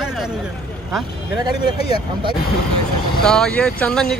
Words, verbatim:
हाँ मेरा गाड़ी में रखा ही है। तो ये चंदन जी